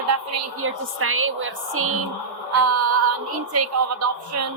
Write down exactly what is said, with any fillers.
Definitely here to stay. We have seen uh, an intake of adoption